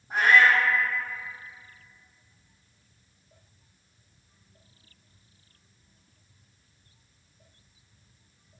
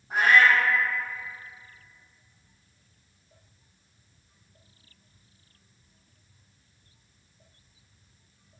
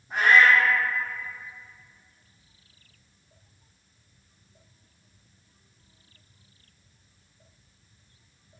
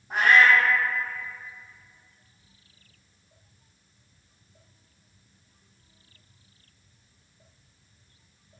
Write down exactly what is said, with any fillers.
(no speech)